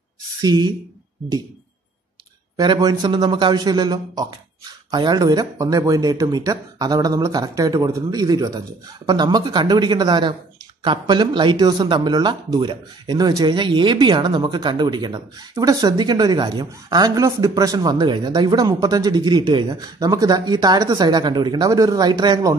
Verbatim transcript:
C D. വേറെ points ഒന്നും നമുക്ക് ആവശ്യമില്ലല്ലോ. ഓക്കെ, അയാളുടെ ഉയരം ഒന്ന് പോയിന്റ് എട്ട് മീറ്റർ, അതവിടെ നമ്മൾ കറക്റ്റ് ആയിട്ട് കൊടുത്തിട്ടുണ്ട്. ഇത് ഇരുപത്തഞ്ച്. അപ്പം നമുക്ക് കണ്ടുപിടിക്കേണ്ടത് ആരാ? കപ്പലും ലൈറ്റ് ഹൗസും തമ്മിലുള്ള ദൂരം എന്ന് വെച്ച് കഴിഞ്ഞാൽ എ ബി ആണ് നമുക്ക് കണ്ടുപിടിക്കേണ്ടത്. ഇവിടെ ശ്രദ്ധിക്കേണ്ട ഒരു കാര്യം, ആംഗിൾ ഓഫ് ഡിപ്രഷൻ വന്നു കഴിഞ്ഞാൽ ഇവിടെ മുപ്പത്തഞ്ച് ഡിഗ്രി ഇട്ട് കഴിഞ്ഞാൽ നമുക്ക് ഈ താഴത്തെ സൈഡാണ് കണ്ടുപിടിക്കേണ്ടത്. അവരൊരു റൈറ്റ് ട്രയാംഗിൾ